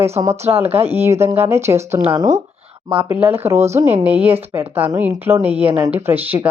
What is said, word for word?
ఇరవై సంవత్సరాలుగా ఈ విధంగానే చేస్తున్నాను. మా పిల్లలకి రోజు నేను నెయ్యి వేసి పెడతాను. ఇంట్లో నెయ్యేనండి, ఫ్రెష్గా.